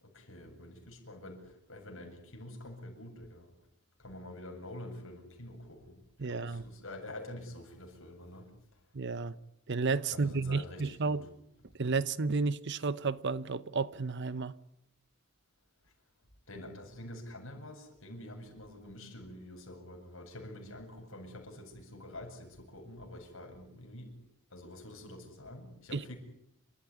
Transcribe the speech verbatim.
Okay, bin ich gespannt. Wenn, wenn wenn er in die Kinos kommt, wäre gut, Digga. Kann man mal wieder einen Nolan-Film im Kino gucken. Ich glaube, das Ja, ist, er, er hat ja nicht so viele Filme, ne? ja. Den Aber letzten, die den sind halt ich richtig gut. geschaut, den letzten, den ich geschaut habe, war, glaube Oppenheimer. Den, das Ding ist, kann er was? Irgendwie habe ich immer so gemischte Reviews darüber gehört. Ich habe ihn mir nicht angeguckt, weil mich hat das jetzt nicht so gereizt, den zu gucken, aber ich war irgendwie. Also, was würdest du dazu sagen? Ich habe Ich, viel.